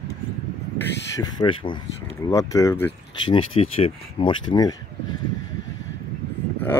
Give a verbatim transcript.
Ce faci, mă? S-au luat de cine știe ce moștenire.